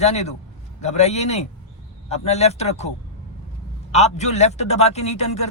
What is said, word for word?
जाने दो, घबराइए नहीं, अपना लेफ्ट रखो। आप जो लेफ्ट दबा के नहीं टर्न करते